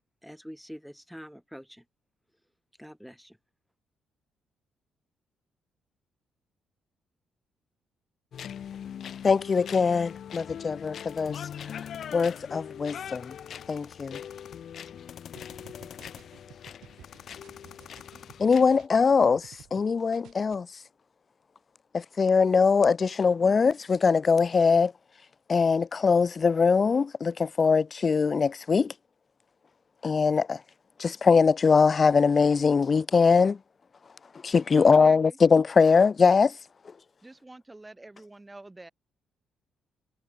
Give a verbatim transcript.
as we see this time approaching. God bless you. Thank you again, Mother Deborah, for those words of wisdom. Thank you. Anyone else? Anyone else? If there are no additional words, we're going to go ahead and close the room. Looking forward to next week. And just praying that you all have an amazing weekend. Keep you Mother all Mary, lifted in prayer. Yes? just want to let everyone know that